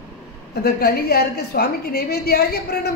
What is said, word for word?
அந்த களி யாருக்கு? சுவாமிக்கு நைவேத்தியம் ஆகிய பிறகு